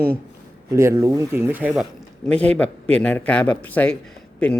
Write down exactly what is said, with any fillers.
เรียนรู้จริงๆไม่ใช่แบบไม่ใช่แบบเปลี่ยนนาฬิกาแบบใช้เปลี่ยน